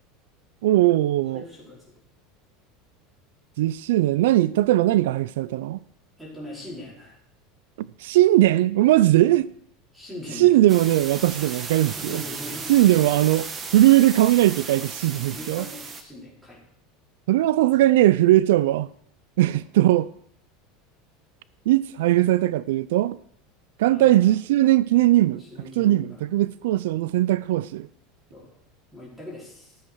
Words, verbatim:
おお、配布職がつく。じゅっしゅうねん。何、例えば何が配布されたの？えっとね、新年。神殿マジで？新年。神殿はね、私でもわかりますよ。神殿はあの、震えで考えて書いて神殿ですよ。新年会。それはさすがにね、震えちゃうわ。えっと、いつ配布されたかというと、艦隊じゅっしゅうねん記念任務、拡張任務、特別交渉の選択報酬。もう一択です。